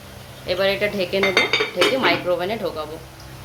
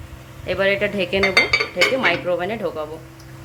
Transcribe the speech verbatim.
এবার এটা ঢেকে নেব, ঢেকে মাইক্রোওভেনে ঢোকাবো।